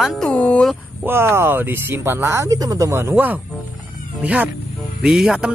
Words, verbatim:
mantul. Wow, disimpan lagi teman-teman. Wow, lihat, lihat teman-teman.